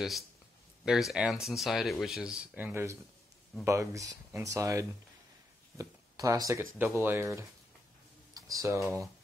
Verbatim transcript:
Just there's ants inside it, which is and there's bugs inside the plastic. It's double layered, so